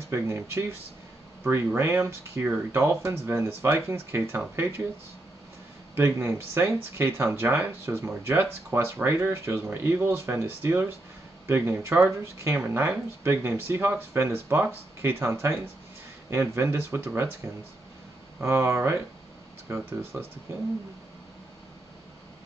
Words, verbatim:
Big Name Chiefs, Bree Rams, Curie Dolphins, Venice Vikings, K-Town Patriots. Big Name Saints, K-Town Giants, Josemar Jets, Quest Raiders, Josemar Eagles, Venice Steelers. Big Name Chargers, Cameron Niners, Big Name Seahawks, Venice Bucks, K-Town Titans, and Venice with the Redskins. Alright, let's go through this list again.